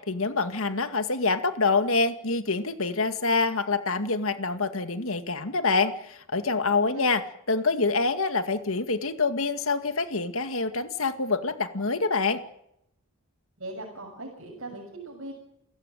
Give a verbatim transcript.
thì nhóm vận hành á, họ sẽ giảm tốc độ nè, di chuyển thiết bị ra xa hoặc là tạm dừng hoạt động vào thời điểm nhạy cảm đó bạn. Ở châu Âu á nha, từng có dự án á, là phải chuyển vị trí tua bin sau khi phát hiện cá heo tránh xa khu vực lắp đặt mới đó bạn. Vậy là còn phải chuyển cả vị trí tua bin